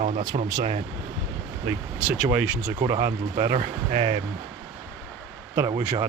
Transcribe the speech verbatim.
And that's what I'm saying. Like, situations I could have handled better, um, that I wish I had